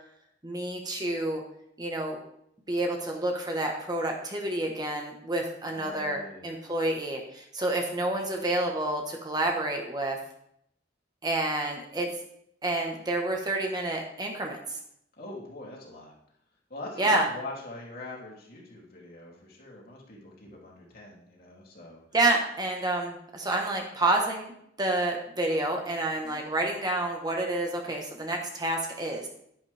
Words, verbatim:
me to, you know, be able to look for that productivity again with another Right. employee. So if no one's available to collaborate with and it's and there were thirty minute increments. Yeah. Yeah, and, um, so I'm, like, pausing the video, and I'm, like, writing down what it is, "Okay, so the next task is."